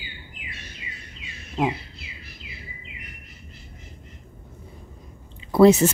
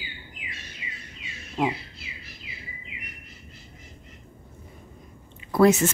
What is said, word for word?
Ó. Com esses